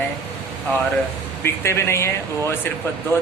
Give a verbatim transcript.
और बिकते भी नहीं है, वो सिर्फ दो